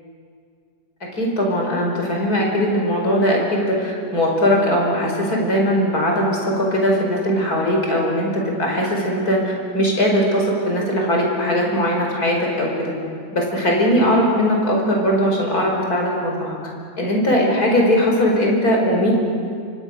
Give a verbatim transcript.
أكيد طبعًا، أنا متفهمة أكيد إن الموضوع ده أكيد موتّرك أو محسسك دايمًا بعدم الثقة كده في الناس اللي حواليك، أو إن أنت تبقى حاسس إن أنت مش قادر تثق في الناس اللي حواليك في حاجات معيّنة في حياتك أو كده. بس خلّيني أعرف منّك أكتر برضه عشان أعرف أساعدك وأنصحك، إن أنت الحاجة دي حصلت إمتى ومين